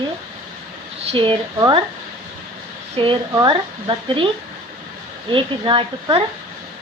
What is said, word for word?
शेर और शेर और बकरी एक घाट पर